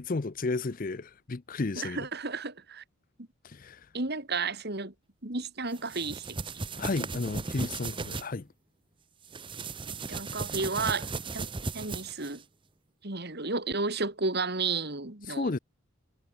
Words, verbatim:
いつもと違いすぎてびっくりでしたけど。え、なんか、その、キリシタンカフェでしたっけ？はい、あの、キリストのカフェ。はい。キリシタンカフェは、な何するんやろよ、洋食がメインの。そうです。